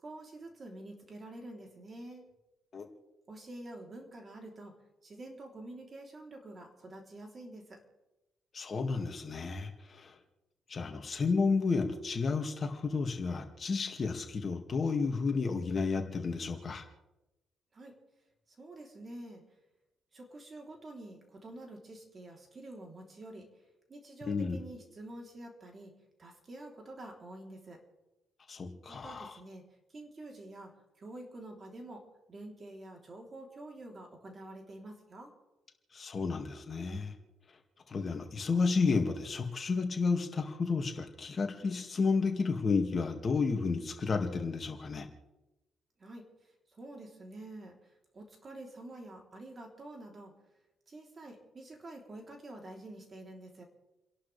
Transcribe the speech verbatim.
少しずつ身につけられるんですね。教え合う文化があると自然とコミュニケーション力が育ちやすいんです。そうなんですね。じゃあ、あの、専門分野と違うスタッフ同士は知識やスキルをどういうふうに補い合ってるんでしょうか？はい、そうですね。職種ごとに異なる知識やスキルを持ち寄り、日常的うん。に質問し合ったり、助け合うことが多いんです。そっまたですか。ね、緊急時や教育の場でも連携や情報共有が行われていますよ。そうなんですね。ところで、あの、忙しい現場で職種が違うスタッフ同士が気軽に質問できる雰囲気はどういうふうに作られてるんでしょうかね。はい、そうですね。お疲れ様やありがとうなど、小さい短い声かけを大事にしているんです。